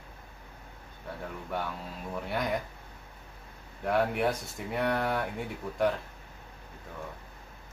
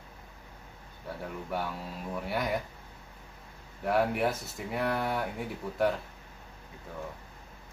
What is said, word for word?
Sudah ada lubang murnya ya. Dan dia sistemnya ini diputar gitu.